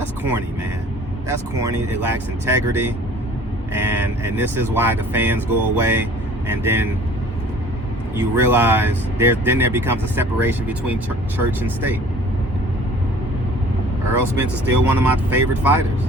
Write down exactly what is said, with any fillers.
That's corny, man. That's corny. It lacks integrity. And and this is why the fans go away. And then you realize there then there becomes a separation between ch- church and state. Earl Spence is still one of my favorite fighters.